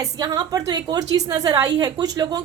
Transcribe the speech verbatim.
यहाँ पर तो एक और चीज़ नज़र आई है, कुछ लोगों